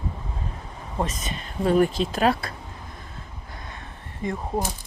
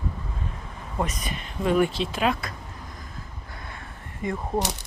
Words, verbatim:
Ось великий трак. Його